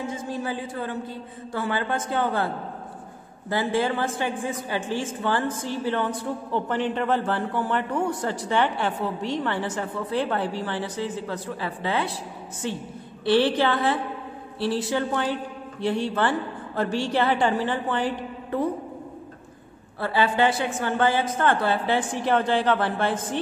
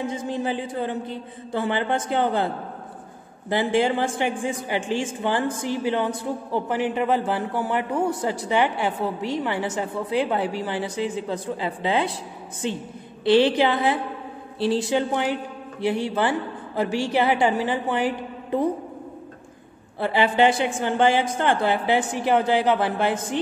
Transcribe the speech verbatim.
Ranges mean value theorem की, तो हमारे पास क्या होगा, then there must exist at least one C belongs to open interval one comma to such that F of B minus F of A by B minus A is equals to F dash C. ए क्या है, initial point यही one, और B क्या है, terminal point two, और F dash x one by x था, तो F dash C क्या हो जाएगा, वन बाई सी